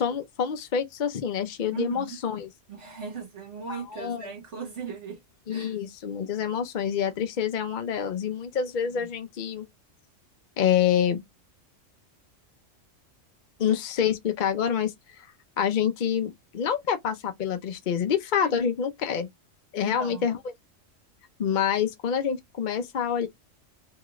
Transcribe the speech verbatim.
somos, fomos feitos assim, né? Cheio de Uhum. emoções. Muitas, Então, né, inclusive. isso, muitas emoções. E a tristeza é uma delas. E muitas vezes a gente, não sei explicar agora, mas a gente não quer passar pela tristeza. De fato, a gente não quer. É, realmente é Não. ruim. Mas quando a gente começa a olhar